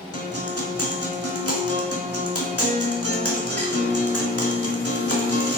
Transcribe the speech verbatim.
(no speech)